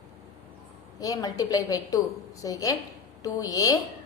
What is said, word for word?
a multiplied by two. So you get two a